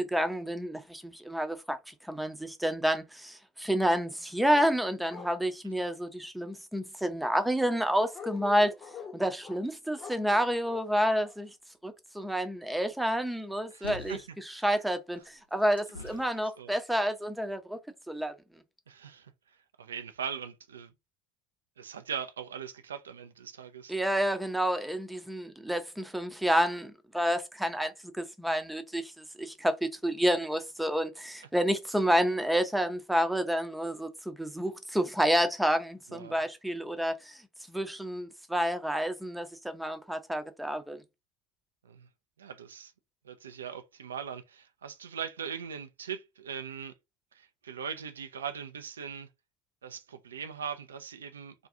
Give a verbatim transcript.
gegangen bin, da habe ich mich immer gefragt: „Wie kann man sich denn dann finanzieren?“ Und dann habe ich mir so die schlimmsten Szenarien ausgemalt. Und das schlimmste Szenario war, dass ich zurück zu meinen Eltern muss, weil ich gescheitert bin. Aber das ist immer Ach noch so. besser, als unter der Brücke zu landen. Auf jeden Fall und, äh, es hat ja auch alles geklappt am Ende des Tages. Ja, ja, genau. In diesen letzten fünf Jahren war es kein einziges Mal nötig, dass ich kapitulieren musste. Und wenn ich zu meinen Eltern fahre, dann nur so zu Besuch zu Feiertagen zum Ja. Beispiel oder zwischen zwei Reisen, dass ich dann mal ein paar Tage da bin. Ähm, ja, das hört sich ja optimal an. Hast du vielleicht noch irgendeinen Tipp, ähm, für Leute, die gerade ein bisschen das Problem haben, dass sie eben